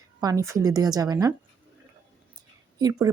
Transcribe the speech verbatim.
পানি ফেলে দেওয়া যাবে না। এরপরে